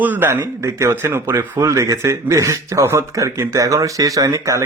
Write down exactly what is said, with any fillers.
ফুলদানি দেখতে পাচ্ছেন উপরে ফুল রেখেছে, বেশ চমৎকার, কিন্তু এখনো শেষ হয়নি।